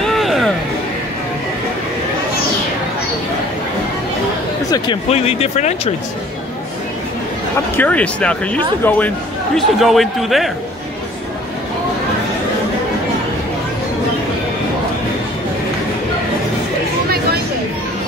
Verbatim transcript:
It's a completely different entrance. I'm curious now, because you used to go in, you used to go in through there.